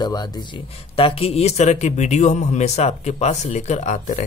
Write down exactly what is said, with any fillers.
दबा दीजिए ताकि इस तरह की वीडियो हम हमेशा आपके पास लेकर आते रहें।